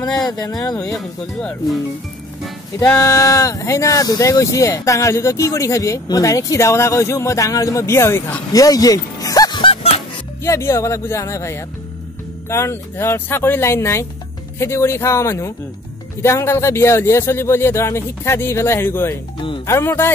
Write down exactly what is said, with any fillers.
মানে জেনেৰেল হৈয়ে ভুল কৰিলো আৰু এটা হেনা দুটাই কৈছে ডাঙৰ যদি কি কৰি খাবি মই ডাইৰেক্ট সিধা কথা কৈছো মই ডাঙৰ যদি মই বিয়া হৈ খাম ইয়ে ইয়ে কিয় বিয়া হ'ব লাগব জানা নাই ভাই ইয়াত কাৰণ ধৰ চাকৰি লাইন নাই খেতি কৰি খাওয়া মানুহ এটা সোনকালকে বিয়া হলিয়ে চলিব লিয়ে ধৰ আমি শিক্ষা দি পেলাই হেৰি কৰিম আৰু মোৰ